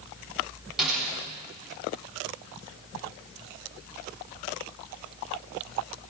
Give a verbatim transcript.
(no speech)